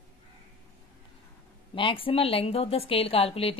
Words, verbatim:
Maximum length of the scale calculated.